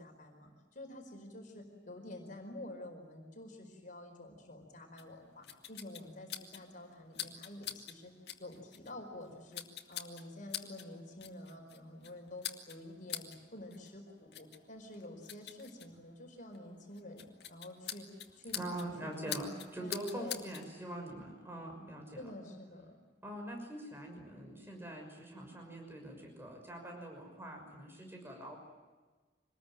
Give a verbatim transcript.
加班嘛，就是它其实就是有点在默认我们就是需要一种这种加班文化，并且我们在私下交谈里面，他也其实有提到过，就是啊、呃，我们现在这个年轻人啊，可能很多人都有一点不能吃苦，但是有些事情可能就是要年轻人，然后去去啊，了解了，就多奉献，希望你们啊、嗯，了解了。是的，是的。哦，那听起来你们现在职场上面对的这个加班的文化，可能是这个老